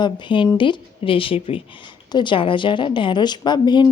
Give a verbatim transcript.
ভেন্ডির recipe. তো যারা যারা ঢ্যাঁড়স বা ভেন্ডি